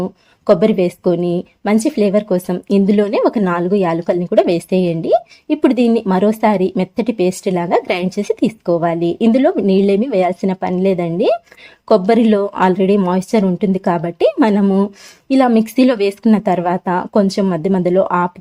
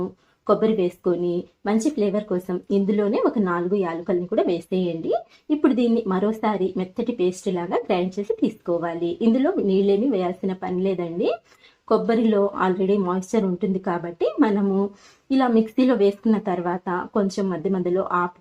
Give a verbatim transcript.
కొబ్బరి వేసుకొని మంచి ఫ్లేవర్ కోసం ఇందులోనే ఒక నాలుగు యాలకుల్ని కూడా వేసేయండి. ఇప్పుడు దీన్ని మరోసారి మెత్తటి పేస్ట్ లాగా గ్రైండ్ చేసి తీసుకోవాలి. ఇందులో నీళ్ళేమీ వేయాల్సిన పని లేదండి. కొబ్బరిలో ఆల్రెడీ మాయిశ్చర్ ఉంటుంది కాబట్టి మనము ఇలా మిక్సీలో వేసుకున్న తర్వాత కొంచెం మధ్య మధ్యలో ఆపు